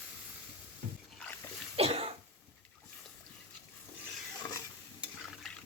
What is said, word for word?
(no speech)